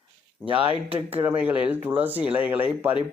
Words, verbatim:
ஞாயிற்றுக்கிழமைகளில் துளசி இலைகளை பறி